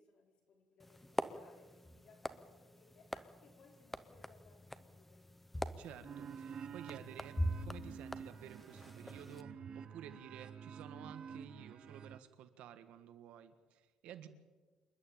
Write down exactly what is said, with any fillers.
Certo, puoi chiedere come ti senti davvero in questo periodo, oppure dire ci sono anche io solo per ascoltare quando vuoi. E aggiungi